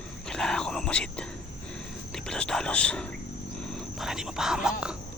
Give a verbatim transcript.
Kailangan ko mamusid. Di palos-dalos. Para di mapahamak.